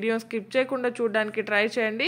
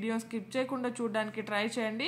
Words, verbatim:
Video skip చేయకుండా చూడడానికి try చేయండి.